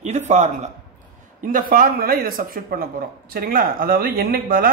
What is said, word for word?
இது ஃபார்முலா. இந்த ஃபார்முலால இதை சப்ஸ்டிட்யூட் பண்ண போறோம். சரிங்களா? அதாவது n க்கு பதிலா